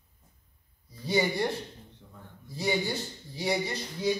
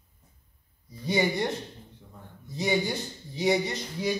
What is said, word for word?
Едешь, едешь, едешь, едешь.